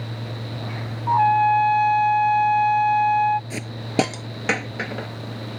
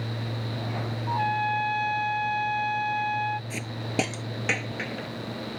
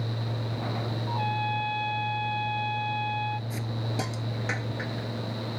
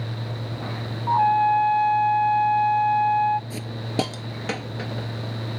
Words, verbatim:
(no speech)